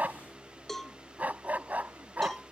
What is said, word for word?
(no speech)